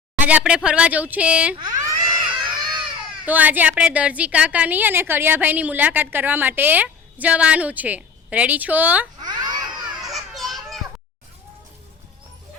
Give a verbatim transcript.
आज આપણે ફરવા જવું છે તો આજે આપણે દરજી કાકાની અને કરિયાભાઈની મુલાકાત કરવા માટે જવાનું છે. રેડી છો?